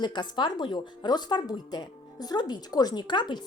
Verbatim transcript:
З фарбою розфарбуйте. Зробіть кожній крапельці